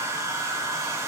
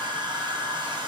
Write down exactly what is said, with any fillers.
(no speech)